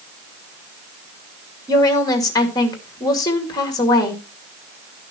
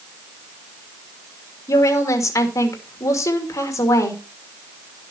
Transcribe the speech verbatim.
Your illness, I think, will soon pass away.